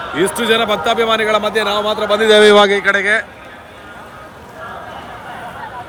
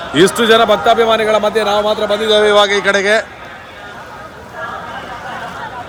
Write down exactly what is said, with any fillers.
ಇಷ್ಟು ಜನ ಭಕ್ತಾಭಿಮಾನಿಗಳ ಮಧ್ಯೆ ನಾವು ಮಾತ್ರ ಬಂದಿದ್ದೇವೆ ಇವಾಗ ಈ ಕಡೆಗೆ.